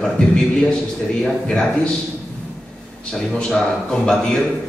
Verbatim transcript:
Compartir Biblias este día, gratis. Salimos a combatir